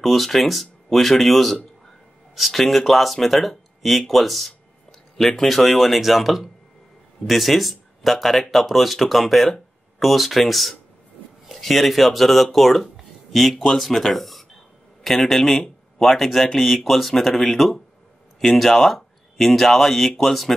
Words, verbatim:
two strings, we should use string class method equals. Let me show you an example. This is the correct approach to compare two strings. Here if you observe the code, equals method. Can you tell me what exactly equals method will do in Java? In Java, equals method